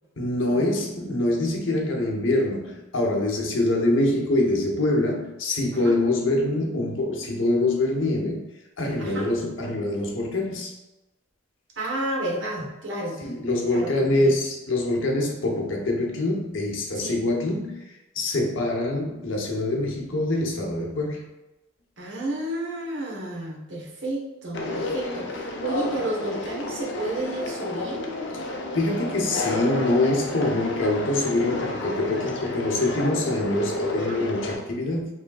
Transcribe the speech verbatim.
No es no es ni siquiera cada invierno. Ahora, desde Ciudad de México y desde Puebla, sí Ajá. podemos ver ni un po sí podemos ver nieve arriba de Ajá. los arriba de los volcanes. Ah, ¿verdad? Claro, Sí, los claro, porque volcanes los volcanes Popocatépetl e sí. Iztaccíhuatl separan la Ciudad de México del estado de Puebla. Ah, perfecto, perfecto. Oye, ¿y a los volcanes se puede subir? Fíjate que sí, no es como muy cauto subir a Popocatépetl porque en los últimos años ha tenido mucha actividad.